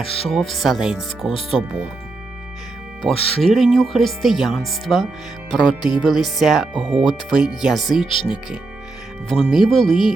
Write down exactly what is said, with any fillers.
Першого Вселенського собору. Поширенню християнства противилися готви-язичники. Вони вели